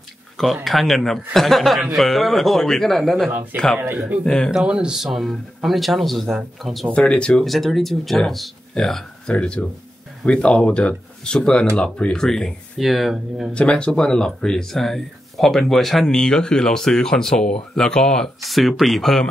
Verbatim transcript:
ก็ค่าเงินครับค่าเงินเงินเฟ้อโควิดครับ That one is um how many channels is that console thirty-two Is it thirty-two channels Yeah, yeah thirty-two with all the super analog pre thing Yeah yeah ใช่ไหม super analog pre ใช่พอเป็นเวอร์ชันนี้ก็คือเราซื้อคอนโซลแล้วก็ซื้อปรีเพิ่ม